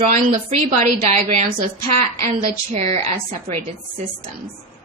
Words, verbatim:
drawing the free body diagrams with Pat and the chair as separated systems.